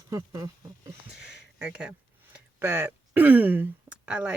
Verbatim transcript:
Okay, but I like